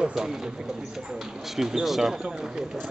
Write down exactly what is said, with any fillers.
Excuse me, sir.